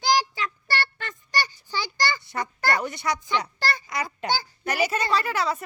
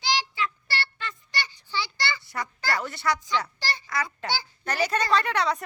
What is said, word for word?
চারটা পাঁচটা ছয়টা সাতটা ওই যে সাতটা আটটা তাহলে এখানে কয়টা ডাব আছে